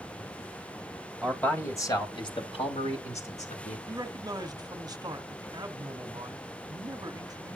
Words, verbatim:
Our body itself is the palmary instance of the... You recognized from the start an abnormal body. You never